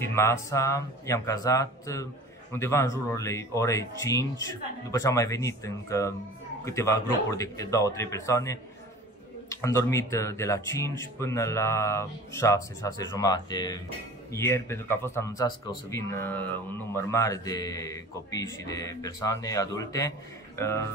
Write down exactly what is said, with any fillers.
Din masa, i-am cazat undeva în jurul orei cinci, după ce am mai venit încă câteva grupuri de câte două, trei persoane. Am dormit de la cinci până la șase, șase jumate. Ieri, pentru că a fost anunțat că o să vină un număr mare de copii și de persoane adulte,